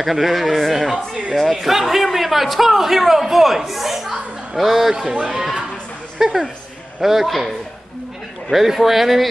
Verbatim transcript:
Come hear me in my total hero voice! Okay. Okay. Ready for enemy?